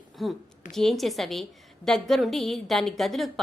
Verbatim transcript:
ఏం చేసావే? దగ్గరుండి దాన్ని గదిలోకి